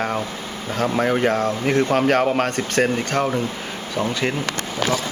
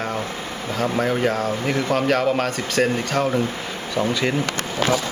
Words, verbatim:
ยาวนะครับไม้ยาวนี่คือความยาวประมาณสิบเซนอีกเท่าหนึ่งสองชิ้นนะครับ